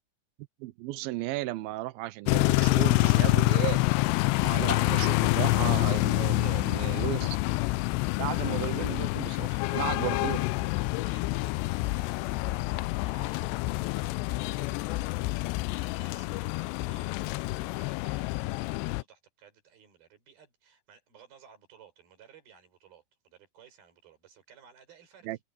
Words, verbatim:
في نص النهائي لما راحوا عشان ياكلوا فول مش ياكل ايه. راح بشوف بصراحه ان لويس بعد ما ضربت الجزء بصراحه مع جوارديولا. تحت قياده اي مدرب بيأدي بغض النظر عن البطولات، المدرب يعني بطولات، مدرب كويس يعني بطولات، بس بتكلم على الاداء الفردي.